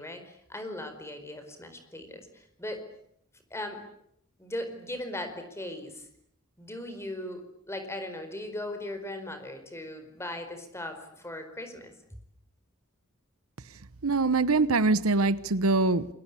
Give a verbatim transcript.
right? I love the idea of smashed potatoes. But um, do, given that the case, do you, like, I don't know, do you go with your grandmother to buy the stuff for Christmas? No, my grandparents, they like to go